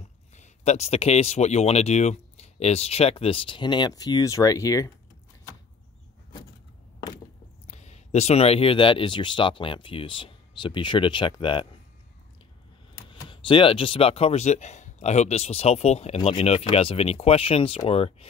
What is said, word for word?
If that's the case, what you'll want to do is check this ten amp fuse right here. This one right here, that is your stop lamp fuse. So be sure to check that. So yeah, it just about covers it. I hope this was helpful, and let me know if you guys have any questions or